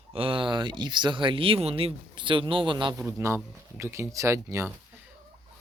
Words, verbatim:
Е, і взагалі вони все одно вона брудна до кінця дня.